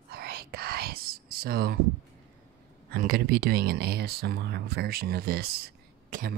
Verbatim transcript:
Alright guys, so I'm gonna be doing an A S M R version of this camera